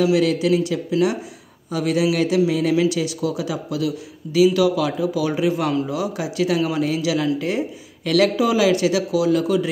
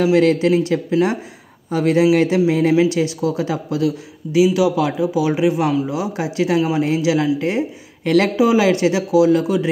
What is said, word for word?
మీరైతే నేను చెప్పిన విధంగా అయితే మేనేజ్మెంట్ చేసుకోక తప్పదు. దీంతోపాటు పౌల్ట్రీ ఫామ్లో ఖచ్చితంగా మనం ఏం చేయాలంటే ఎలక్ట్రోలైట్స్ అయితే కోళ్ళకు